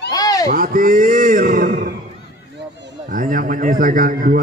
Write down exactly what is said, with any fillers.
Fatir hanya menyisakan dua